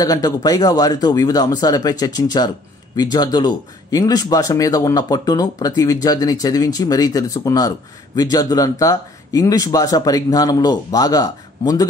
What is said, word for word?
గంటకు పైగా వారితో వివిధ అంశాలపై చర్చించారు. విద్యార్థులు ఇంగ్లీష్ భాష మీద ఉన్న పట్టును ప్రతి విద్యార్థిని చదివించి మరీ తెలుసుకున్నారు. విద్యార్థులంతా ఇంగ్లీష్ భాష పరిజ్ఞానంలో బాగా ముందుగా